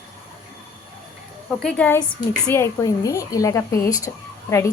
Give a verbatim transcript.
okay guys, mixie అయిపోయింది, ఇలాగ paste ready